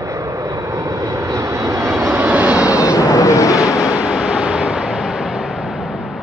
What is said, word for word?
(no speech)